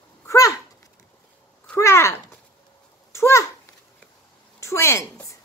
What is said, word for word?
cra, crab, twa, twins.